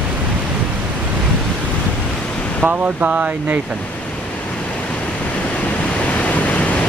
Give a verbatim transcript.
Followed by Nathan.